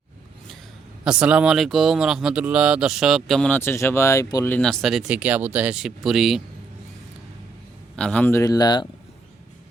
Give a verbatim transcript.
আসসালামু আলাইকুম রহমতুল্লাহ। দর্শক কেমন আছেন সবাই? পল্লী নার্সারি থেকে আবু তাহের শিবপুরি। আলহামদুলিল্লাহ